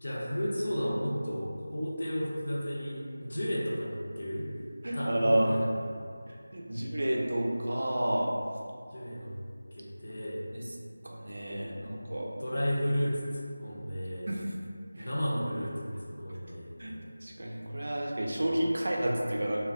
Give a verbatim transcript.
じゃあ、フルーツソーダをもっと工程を複雑に、ジュレとか乗っける単語がないな。ジュレとか、ジュレ乗っけて、ですかね。なんか、ドライフルーツ突っ込んで、生のフルーツ突っ込んで、確かに、これは確かに商品開発っていうか、